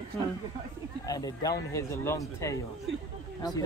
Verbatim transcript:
Mm. And the down has a long tail. Okay. See